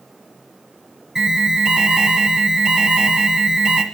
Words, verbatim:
(no speech)